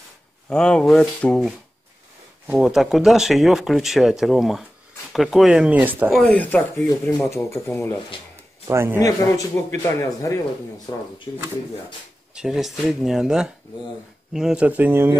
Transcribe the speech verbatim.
а в эту. Вот, а куда же ее включать, Рома? В какое место? Ой, я так ее приматывал к аккумулятору. Понятно. У меня, короче, блок питания сгорел от него сразу, через три дня. Через три дня, да? Да. Ну это ты не умеешь.